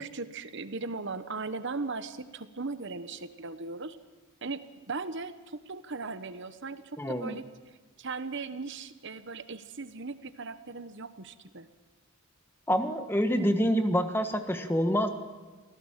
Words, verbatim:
küçük birim olan aileden başlayıp topluma göre mi şekil alıyoruz? Hani bence toplum karar veriyor. Sanki çok da böyle Hımm. kendi niş, eee, böyle eşsiz, unik bir karakterimiz yokmuş gibi. Ama öyle dediğin gibi bakarsak da şu olmaz